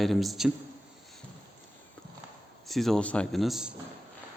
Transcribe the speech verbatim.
dairemiz için. Siz olsaydınız